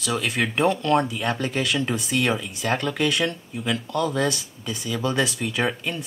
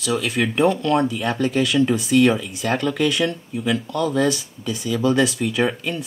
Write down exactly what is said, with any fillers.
So if you don't want the application to see your exact location, you can always disable this feature in